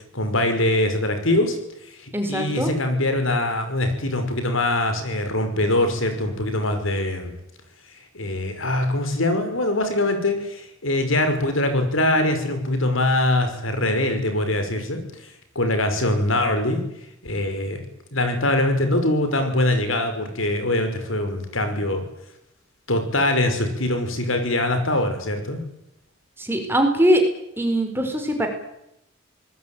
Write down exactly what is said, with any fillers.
con bailes atractivos. Exacto. Y se cambiaron a un estilo un poquito más eh, rompedor, ¿cierto? Un poquito más de... Eh, ah, ¿cómo se llama? Bueno, básicamente eh, llevar un poquito a la contraria, ser un poquito más rebelde, podría decirse, con la canción Gnarly. Eh, lamentablemente no tuvo tan buena llegada porque obviamente fue un cambio total en su estilo musical que llevan hasta ahora, ¿cierto? Sí, aunque incluso si para